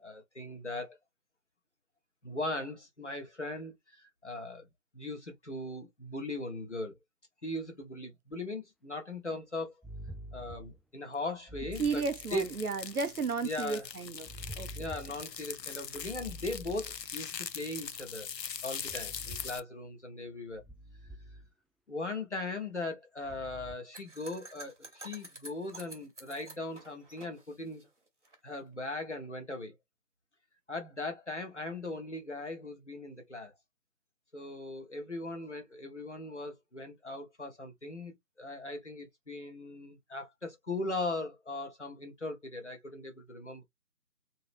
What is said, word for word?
uh, thing that once my friend uh, used to bully one girl. He used to bully. Bully means not in terms of um, in a harsh way, but Serious one. they, Yeah, just a non-serious yeah, kind of. Okay. yeah, non-serious kind of bullying, and they both used to play each other all the time in classrooms and everywhere. One time that uh, she go, uh, he goes and write down something and put in her bag and went away. At that time, I am the only guy who's been in the class. So everyone went. Everyone was went out for something. I, I think it's been after school or or some interval period. I couldn't able to remember.